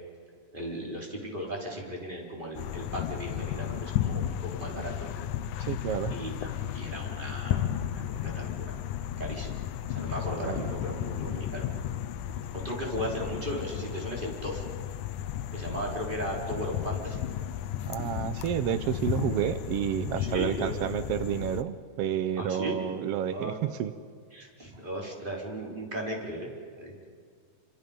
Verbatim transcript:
el- los típicos gachas siempre tienen como el, el pack de bienvenida, que es como un poco más barato. Sí, claro. Y, y era una, una locura, carísimo. O sea, no me acuerdo ahora mismo, pero muy, muy caro. Otro que jugué hace mucho, no sé si te suena, es el Tozo, que se llamaba, creo que era Tower of Punks. Ah, sí, de hecho sí lo jugué y hasta le Sí, alcancé a meter dinero, ah, sí. pero lo dejé, sí. Ostras, un, un caneque, ¿eh?